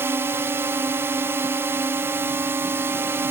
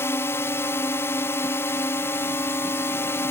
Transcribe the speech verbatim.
(no speech)